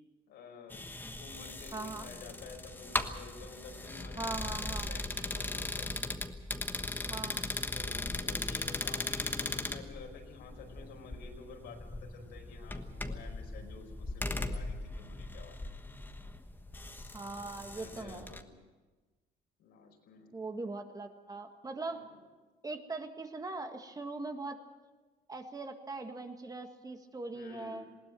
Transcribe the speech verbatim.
अ, घूमर से हाँ, हाँ। सिखाया जाता है सब लोगों को इधर-उधर से हाँ, हाँ, हाँ, हाँ। हाँ। तो मुझे ऐसा लगा था कि हाँ, सच में सब मर गए तो फिर बाद में पता चलता है कि हाँ, वो एलिस है जो उसको सिर्फ बता रही थी कि रुक जाओ। हाँ, ये तो है। लास्ट लास्ट में वो भी बहुत अलग था मतलब हाँ, एक तरीके से ना शुरू में बहुत ऐसे लगता है एडवेंचरस सी स्टोरी है। हम्म,